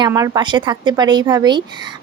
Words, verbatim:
আমার পাশে থাকতে পারে এইভাবেই।